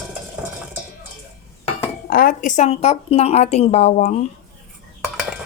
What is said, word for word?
At isang cup ng ating bawang.